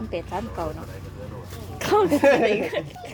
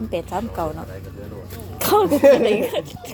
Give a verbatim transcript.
เป็ดซ้ำเก่าเนาะเข้าเลย